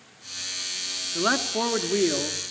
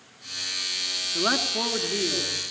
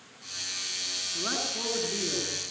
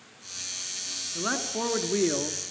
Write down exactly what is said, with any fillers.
The left forward wheel